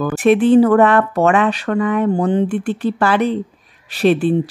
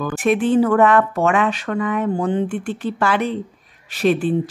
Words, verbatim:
সেদিন ওরা পড়াশোনায় মন দিতে কি পারে? সেদিন